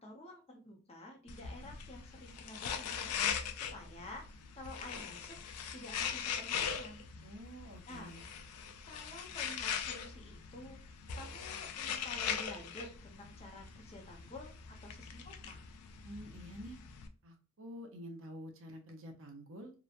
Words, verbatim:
atau ruang terbuka di daerah yang sering kena banjir supaya kalau air masuk tidak masuk ke tanahnya. Oh, nah, okay. Kalau melihat solusi itu, kamu ingin tahu lebih lanjut tentang cara kerja tanggul atau sistem pompa? Hmm, iya nih. Aku ingin tahu cara kerja tanggul